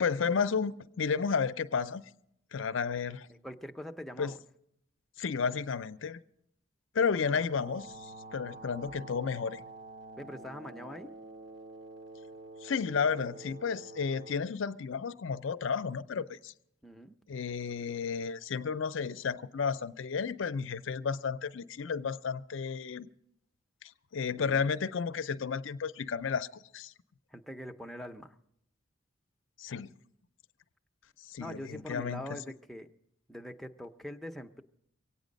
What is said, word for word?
Pues fue más un, miremos a ver qué pasa, esperar a ver, Eh, cualquier cosa te llamamos. pues sí, básicamente. Pero bien, ahí vamos, pero esperando que todo mejore. Ve, pero estás amañado ahí. Sí, la verdad, sí, pues eh, tiene sus altibajos como todo trabajo, ¿no? Pero pues Ujú. eh, siempre uno se, se acopla bastante bien y pues mi jefe es bastante flexible, es bastante, eh, pues realmente como que se toma el tiempo de explicarme las cosas. Gente que le pone el alma. Sí, sí, No, yo sí por mi definitivamente lado, sí. desde que, desde que toqué el desempleo,